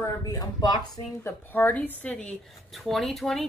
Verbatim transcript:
We're going to be unboxing the Party City twenty twenty